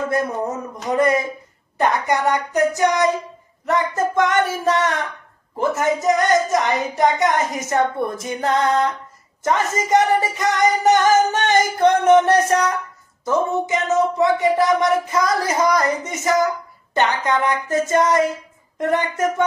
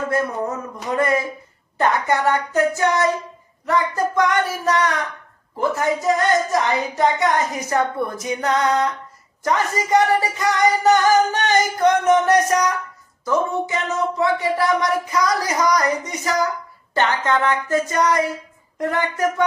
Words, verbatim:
মন ভরে টাকা রাখতে চাই রাখতে পারি না, কোথায় যে যাই টাকা হিসাব বুঝি না। চা সিগারেট খায় না, নাই কোনো নেশা, তবু কেন পকেট আমার খালি হয় দিশা। টাকা রাখতে চাই রাখতে